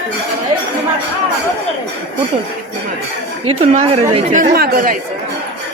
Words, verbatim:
कुठून इथून माघारी जायचं मागं जायचं